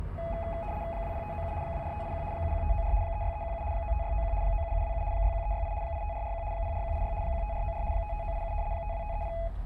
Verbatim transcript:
(no speech)